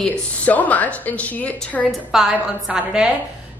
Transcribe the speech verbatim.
so much, and she turns five on Saturday.